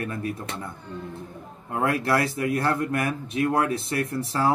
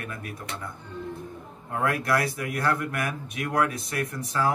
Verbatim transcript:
nandito ka na. Alright guys, there you have it man. G-Ward is safe and sound.